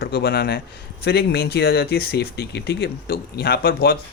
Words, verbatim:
को बनाना है। फिर एक मेन चीज़ आ जाती है सेफ्टी की, ठीक है। तो यहाँ पर बहुत